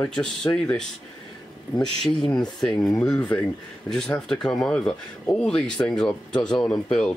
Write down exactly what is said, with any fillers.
I just see this machine thing moving. I just have to come over. All these things are Dazan and build